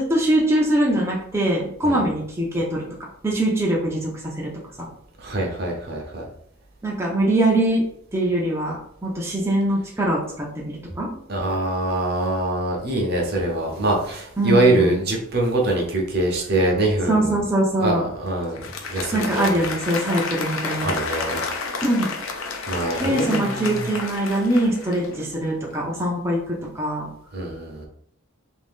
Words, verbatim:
ずっと集中するんじゃなくて、こまめに休憩取るとか、で、集中力持続させるとかさ。はいはいはいはい。なんか無理やりっていうよりは、ほんと自然の力を使ってみるとか。ああ、いいね、それは。まあ、いわゆるじゅっぷんごとに休憩してにふん。そうそうそうそう。あ、うん。なんかあるよね、そういうサイクルみたいな。で、その休憩の間にストレッチするとか、お散歩行くとか。うん。